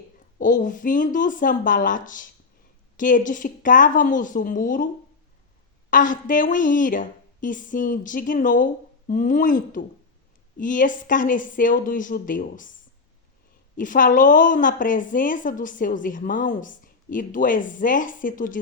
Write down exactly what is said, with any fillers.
ouvindo Sambalate, que edificávamos o muro, ardeu em ira e se indignou muito e escarneceu dos judeus. E falou na presença dos seus irmãos e do exército,